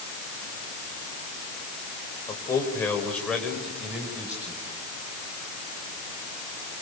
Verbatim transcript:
A full pail was reddened in an instant.